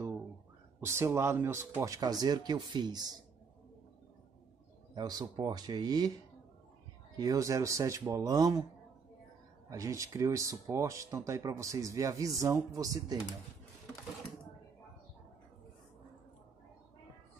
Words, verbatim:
O, o celular no meu suporte caseiro que eu fiz. É o suporte aí. Que eu zero sete bolamos. A gente criou esse suporte. Então tá aí para vocês verem a visão que você tem, ó.